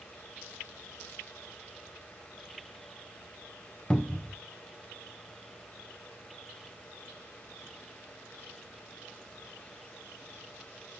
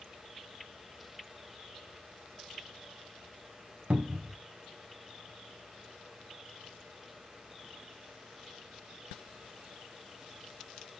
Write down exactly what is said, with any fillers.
(no speech)